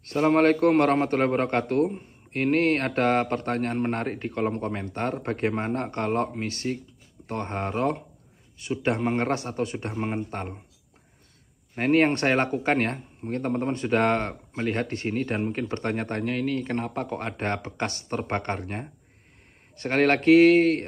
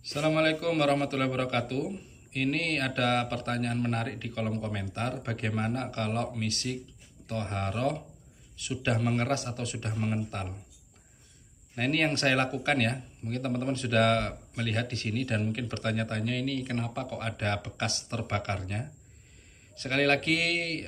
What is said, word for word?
Assalamualaikum warahmatullahi wabarakatuh. Ini ada pertanyaan menarik di kolom komentar. Bagaimana kalau misik toharoh sudah mengeras atau sudah mengental? Nah, ini yang saya lakukan ya. Mungkin teman-teman sudah melihat di sini dan mungkin bertanya-tanya ini kenapa kok ada bekas terbakarnya. Sekali lagi